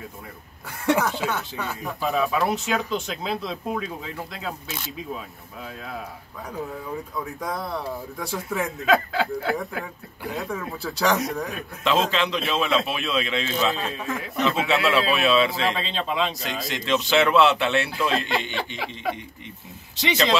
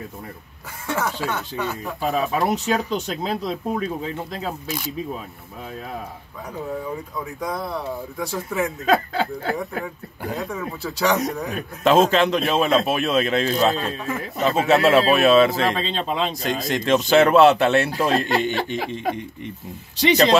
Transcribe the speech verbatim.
reggaetonero. Sí, sí, para, para un cierto segmento de público que no tengan veintipico años. Vaya. Bueno, ahorita, ahorita, ahorita eso es trending. Debe tener, debe tener mucho chance, ¿eh? Estás buscando, Joe, el apoyo de Gravy Vázquez. Eh, Estás buscando el apoyo a ver una si, pequeña palanca, si, ahí, si te observa sí. talento y, y, y, y, y, y sí, que sí, puedas